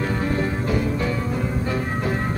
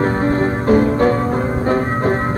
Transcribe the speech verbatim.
(no speech)